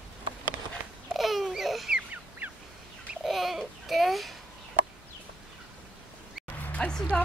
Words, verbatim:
Ay sudan